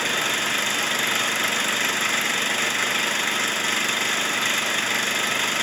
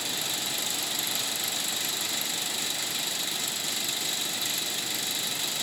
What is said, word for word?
(no speech)